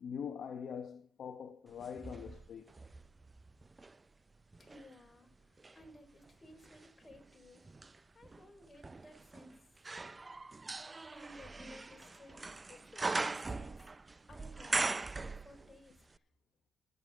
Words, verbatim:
new ideas pop up right on the street. Yeah, and it it feels very creative. I don't get that sense. And the village is still it's like the streets are quiet for days.